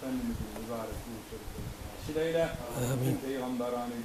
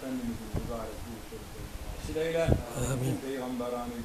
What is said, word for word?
Efendimizin mübarek ruhu şeriflerine vasileyle. Amin. Peygamberane